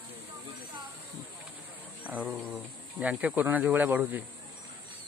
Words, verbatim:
ଆଉ ଜାଣିଛ କୋରୋନା ଯୋଉ ଭଳିଆ ବଢୁଛି